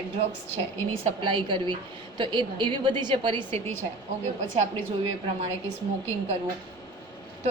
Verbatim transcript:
Drugs છે એની supply કરવી, તો એ એવી બધી જે પરિસ્થિતિ છે. ઓકે, પછી આપણે જોયું એ પ્રમાણે કે સ્મોકિંગ કરવું, તો